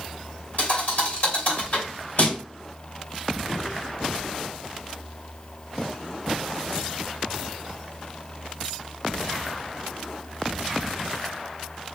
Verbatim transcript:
(no speech)